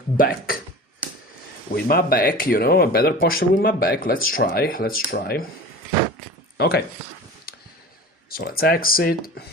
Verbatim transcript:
back. With my back, you know, a better posture with my back. Let's try, let's try. Okay, so let's exit.